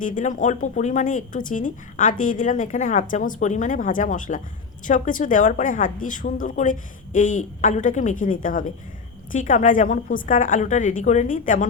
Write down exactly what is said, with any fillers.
দিয়ে দিলাম অল্প পরিমাণে একটু চিনি, আর দিয়ে দিলাম এখানে হাফ চামচ পরিমাণে ভাজা মশলা। সব কিছু দেওয়ার পরে হাত দিয়ে সুন্দর করে এই আলুটাকে মেখে নিতে হবে। ঠিক আমরা যেমন ফুচকার আলুটা রেডি করে নিই তেমন